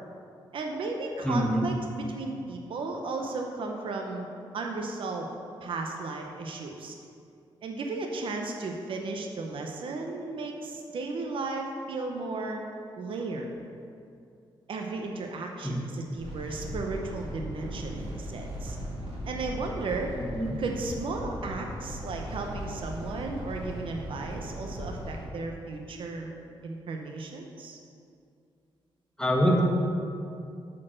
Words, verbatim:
And maybe conflicts Mhm. between people also come from unresolved past life issues. And giving a chance to finish the lesson makes daily life feel more layered. Every interaction has a deeper spiritual dimension in a sense. And I wonder, Mhm. could small acts like helping someone or giving advice also affect their future incarnations? I would